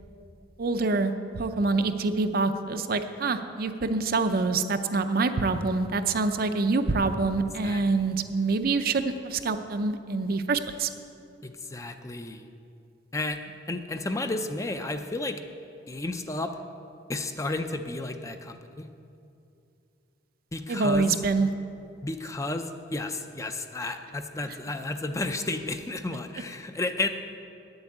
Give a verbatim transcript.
older Pokemon E T B boxes, like, huh, you couldn't sell those. That's not my problem. That sounds like a you problem, and maybe you shouldn't have scalped them in the first place. Exactly. And, and, and to my dismay, I feel like GameStop is starting to be like that company. Because, They've always been. Because, yes, yes, that, that's, that's, that, that's a better statement than one. It, it,